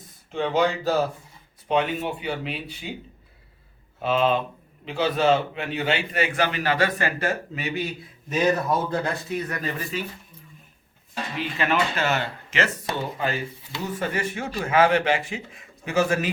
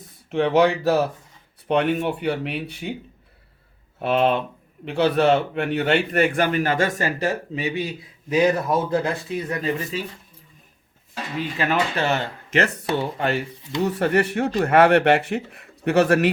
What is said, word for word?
to avoid the spoiling of your main sheet. Uh, because uh, when you write the exam in other center, maybe there how the dust is and everything, we cannot uh, guess. So I do suggest you to have a back sheet, because the